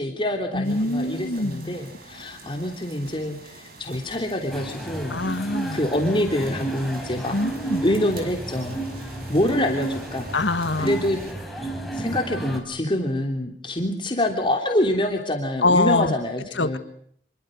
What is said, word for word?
얘기하러 다니거나 이랬었는데 아무튼 이제 저희 차례가 돼가지고 아. 그 언니들하고 이제 막 음. 의논을 했죠. 뭐를 알려줄까? 아. 그래도 생각해보면 지금은 김치가 너무 유명했잖아요. 어, 유명하잖아요. 그쵸. 지금.